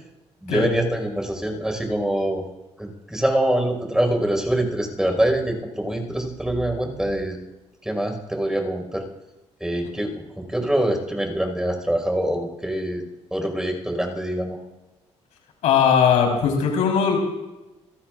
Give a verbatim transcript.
¿Qué venía esta conversación? Así como, quizás vamos a hablar de trabajo, pero es súper interesante. De verdad es que encuentro muy interesante lo que me cuentas. Eh, ¿Qué más te podría preguntar? Eh, ¿qué- ¿con qué otro streamer grande has trabajado o con qué otro proyecto grande, digamos? Ah, pues creo que uno.